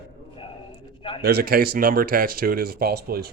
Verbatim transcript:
There's a case number attached to it as a false police